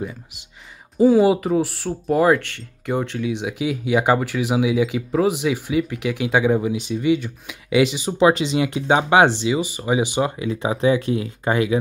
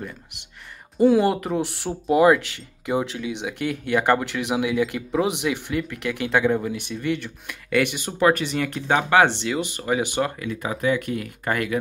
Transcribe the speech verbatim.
problemas. Um outro suporte que eu utilizo aqui, e acabo utilizando ele aqui pro Z-Flip, que é quem tá gravando esse vídeo, é esse suportezinho aqui da Baseus. Olha só, ele tá até aqui carregando.